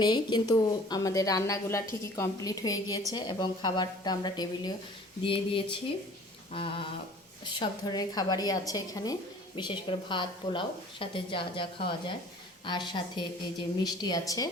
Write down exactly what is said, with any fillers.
নেই, কিন্তু আমাদের রান্নাগুলো ঠিকই কমপ্লিট হয়ে গিয়েছে এবং খাবারটা আমরা টেবিলে দিয়ে দিয়েছি। সব ধরনের খাবারই আছে এখানে, বিশেষ করে ভাত পোলাও সাথে যা যা খাওয়া যায়, আর সাথে এই যে মিষ্টি আছে।